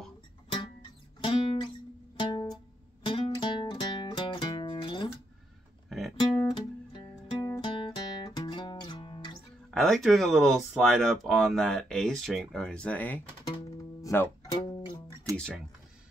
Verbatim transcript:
Right. I like doing a little slide up on that A string. Or is that A? No. D string.